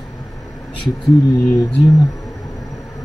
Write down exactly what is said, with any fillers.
четыре и один.